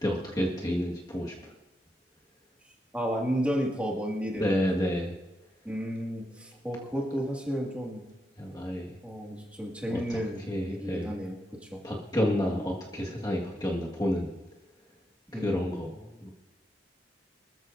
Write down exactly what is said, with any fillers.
때 어떻게 돼 있는지 보고 싶어요. 아, 완전히 더 먼 미래. 네, 네. 음, 어, 그것도 사실은 좀, 그냥 아예 어, 좀 재밌는 어떻게, 얘기긴 네. 하네요. 그렇죠. 바뀌었나, 어떻게 세상이 바뀌었나 보는 그런 거.